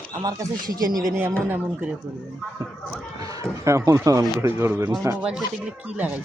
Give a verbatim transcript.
আমার কাছে শিখে নেবেন, এমন এমন করে করবেন, এমন এমন করে করবেন না। মোবাইলটাতে কি লাগাই